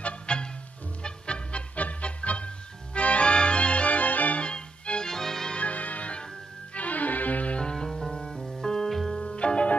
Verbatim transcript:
(no speech)